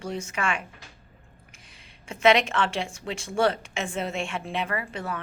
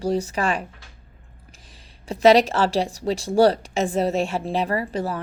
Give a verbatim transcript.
blue sky. Pathetic objects which looked as though they had never belonged